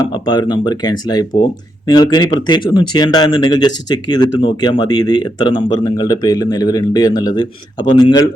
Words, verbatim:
അപ്പോൾ ആ ഒരു നമ്പർ ക്യാൻസലായി പോകും. നിങ്ങൾക്ക് ഇനി പ്രത്യേകിച്ച് ഒന്നും ചെയ്യേണ്ട എന്നുണ്ടെങ്കിൽ ജസ്റ്റ് ചെക്ക് ചെയ്തിട്ട് നോക്കിയാൽ മതി ഇത് എത്ര നമ്പർ നിങ്ങളുടെ പേരിൽ നിലവിലുണ്ട് എന്നുള്ളത്. അപ്പോൾ നിങ്ങൾ